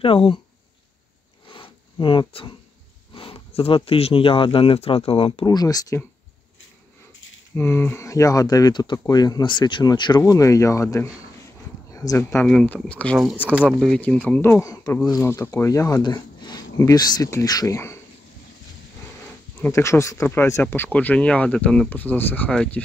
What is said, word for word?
прягу. От. За два тижні ягода не втратила пружності. Ягода від такої насичено червоної ягоди з янтарним, там, сказав, сказав би, відтінком до приблизно такої ягоди, більш світлішої. От якщо трапляється пошкодження ягоди, то вони просто засихають і